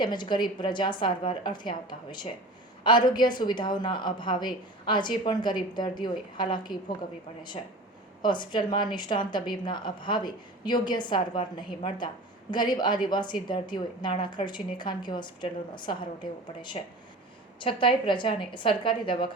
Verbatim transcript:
તેમજ ગરીબ પ્રજા સારવાર અર્થે આવતા હોય છે. આરોગ્ય સુવિધાઓના અભાવે આજે પણ ગરીબ દર્દીઓએ હાલાકી ભોગવવી પડે છે. હોસ્પિટલમાં નિષ્ણાંત તબીબના અભાવે યોગ્ય સારવાર નહીં મળતા ગરીબ આદિવાસી દર્દીઓએ નાણાં ખર્ચીને ખાનગી હોસ્પિટલોનો સહારો લેવો પડે છે. છતાંય પ્રજાને સરકારી દવાખાના